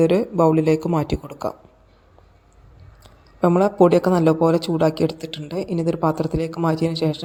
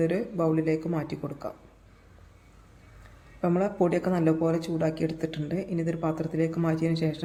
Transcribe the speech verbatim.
ഒരു ബൗളിലേക്ക് മാറ്റി കൊടുക്കാം. നമ്മൾ പൊടിയൊക്കെ നല്ലപോലെ ചൂടാക്കി എടുത്തിട്ടുണ്ട്. ഇനി ഇതൊരു പാത്രത്തിലേക്ക് മാറ്റിയതിന് ശേഷം